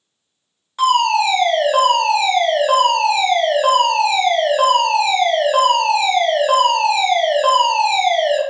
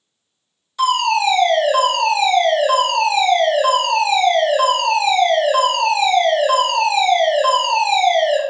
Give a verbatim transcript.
(no speech)